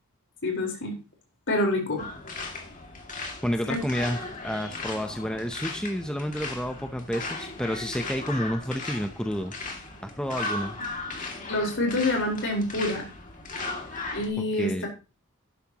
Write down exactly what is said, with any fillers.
Sí, pues sí. Pero rico. Bueno, ¿qué otras Sí. comidas has probado así? Bueno, el sushi solamente lo he probado pocas veces, pero sí sé que hay como unos fritos y unos crudos. ¿Has probado alguno? Los fritos se llaman tempura. Ok. Y está.